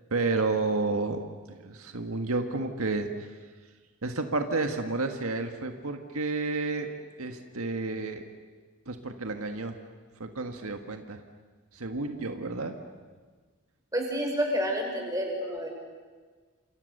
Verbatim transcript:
pero según yo, como que esta parte de desamor hacia él fue porque, este, pues porque la engañó. Fue cuando se dio cuenta. Según yo, ¿verdad? Pues sí, es lo que dan a entender, como de